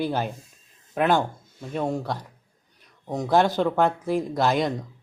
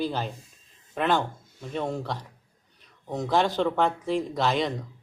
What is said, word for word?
गायन. प्रणव म्हणजे ओंकार. ओंकार स्वरूपातील गायन